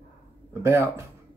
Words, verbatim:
about